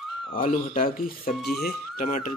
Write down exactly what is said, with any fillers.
आलू भटा की सब्जी है, टमाटर